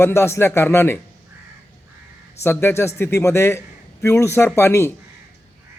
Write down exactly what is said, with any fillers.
बंद असल्या कारणाने सध्याच्या स्थितीमध्ये पिवळसर पाणी